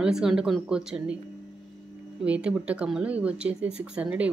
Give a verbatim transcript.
కావాల్సి ఉంటే కొనుక్కోవచ్చండి. ఇవైతే బుట్ట కమ్మలు, ఇవి వచ్చేసి సిక్స్ హండ్రెడ్